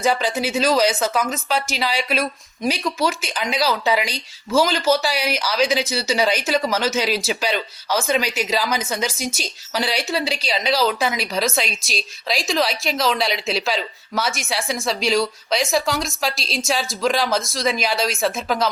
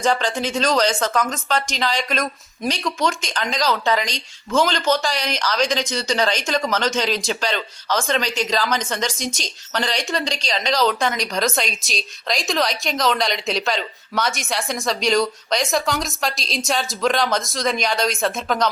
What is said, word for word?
ప్రజాప్రతినిధులు, వైఎస్ఆర్ కాంగ్రెస్ పార్టీ నాయకులు మీకు పూర్తి అండగా ఉంటారని, భూములు పోతాయని ఆవేదన చెందుతున్న రైతులకు మనోధైర్యం చెప్పారు. అవసరమైతే గ్రామాన్ని సందర్శించి మన రైతులందరికీ అండగా ఉంటానని భరోసా ఇచ్చి రైతులు ఐక్యంగా ఉండాలని తెలిపారు. మాజీ శాసనసభ్యులు వైఎస్ఆర్ కాంగ్రెస్ పార్టీ ఇన్ఛార్జ్ బుర్రా మధుసూదన్ యాదవ్ ఈ సందర్భంగా